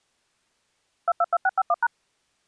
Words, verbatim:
(no speech)